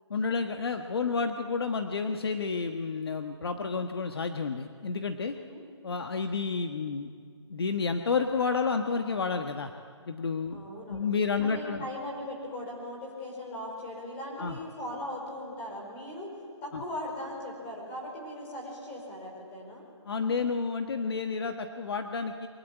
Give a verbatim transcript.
ఉండలేం క ఆ! ఫోన్ వాడితే కూడా మన జీవనశైలి హ్మ్, ప్రాపర్‌గా ఉంచుకోవడం సాధ్యమండి. ఎందుకంటే ఆహ్, ఇది హ్మ్, దీన్ని ఎంతవరకు వాడాలో అంతవరకే వాడాలి కదా! ఇప్పుడు అవునవును. అంటే మీరన్నట్టు టైమర్‌ని పెట్టుకోవడం, నోటిఫికేషన్‌లు ఆఫ్ చేయడం ఆ! ఇలాంటివి ఫాలో అవుతూ ఉంటారా? మీరు ఆ! తక్కువ వాడతా అని చెప్పారు. కాబట్టి మీరు సజెస్ట్ చేసారా ఎవరికైనా? ఆ! నేను అంటే నేనిలా తక్కువ వాడడానికి